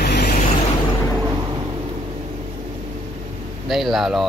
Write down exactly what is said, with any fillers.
Đây là lò